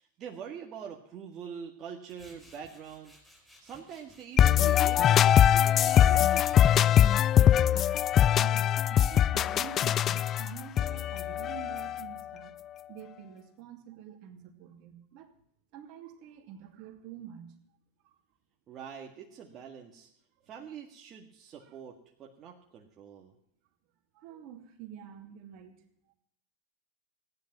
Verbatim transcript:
They worry about approval, culture, background. Sometimes they even worry about When someone is young or growing up in this app, they feel responsible and supportive, but sometimes they interfere too much. right. It's a balance. Families should support but not control. Oh, yeah, you're right.